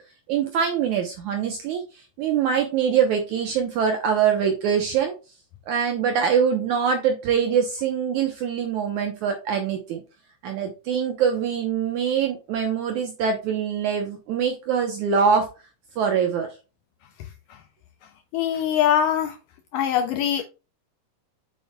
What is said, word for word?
In five minutes, honestly, we might need a vacation for our vacation, and but I would not trade a single fully moment for anything. And I think we made memories that will never make us laugh forever. Yeah, I agree.